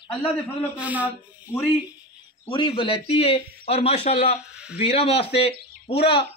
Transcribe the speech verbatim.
अल्लाह के फजल करम नाल पूरी पूरी वलैती है और माशाअल्लाह वीरां वास्ते पूरा